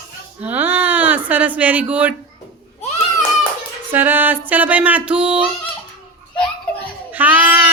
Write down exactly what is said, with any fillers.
હા સરસ, very good, સરસ. ચલો ભાઈ માથું. હા.